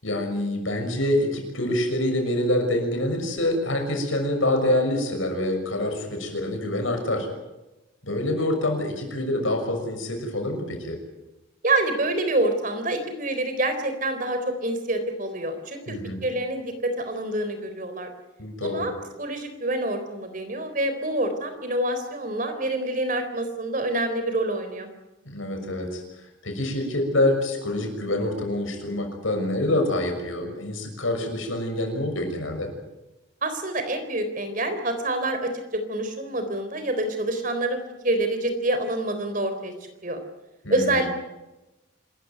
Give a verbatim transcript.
Yani, bence ekip görüşleriyle veriler dengelenirse herkes kendini daha değerli hisseder ve karar süreçlerine güven artar. Böyle bir ortamda ekip üyeleri daha fazla inisiyatif alır mı peki? Yani, böyle bir ortamda ekip üyeleri gerçekten daha çok inisiyatif alıyor. Hı Çünkü hı. fikirlerinin dikkate alındığını görüyorlar. Buna Doğru. psikolojik güven ortamı deniyor ve bu ortam inovasyonla verimliliğin artmasında önemli bir rol oynuyor. Evet, evet. Peki şirketler psikolojik güven ortamı oluşturmakta nerede hata yapıyor? En sık karşılaşılan engel ne oluyor genelde? Aslında en büyük engel hatalar açıkça konuşulmadığında ya da çalışanların fikirleri ciddiye alınmadığında ortaya çıkıyor. Özellikle Hımm.